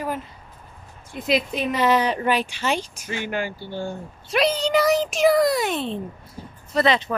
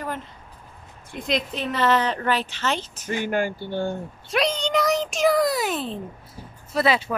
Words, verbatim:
One. She sits in a right height. three ninety-nine. three ninety-nine for that one.